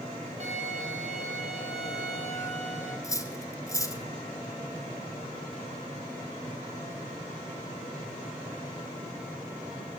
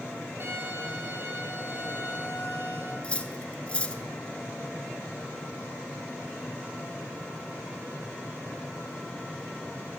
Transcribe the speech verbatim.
(no speech)